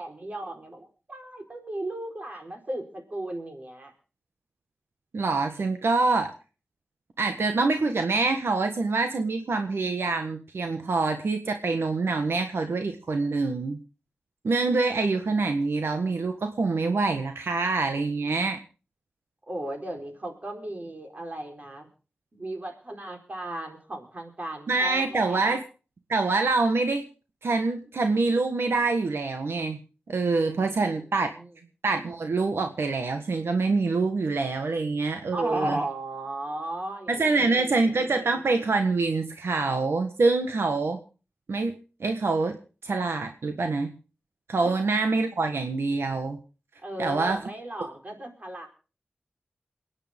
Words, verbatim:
นไม่ยอมไงบอกว่าได้ต้องมีลูกหลานมาสืบสกุลอย่างเงี้ยหรอฉันก็อาจจะต้องไปคุยกับแม่เขาว่าฉันว่าฉันมีความพยายามเพียงพอที่จะไปโน้มน้าวแม่เขาด้วยอีกคนหนึ่งเนื่องด้วยอายุขนาดนี้แล้วมีลูกก็คงไม่ไหวละค่ะอะไรเงี้ยโอ้เดี๋ยวนี้เขาก็มีอะไรนะวิวัฒนาการของทางการแพไม่แต่ทย์ไงว่าแต่ว่าเราไม่ได้ฉันฉันมีลูกไม่ได้อยู่แล้วไงเออเพราะฉันตัดอืมตัดหมดลูกออกไปแล้วฉันก็ไม่มีลูกอยู่แล้วอะไรเงี้ยเออ อ๋อเพราะฉะนั้นอย่างนี้เนี่ยฉันก็จะต้องไปคอนวินส์เขาซึ่งเขาไม่เอ๊ะเขาฉลาดหรือเปล่านะเขาหน้าไม่หล่ออย่างเดียวเออแต่ว่า ไม่หรอกก็จะฉลาด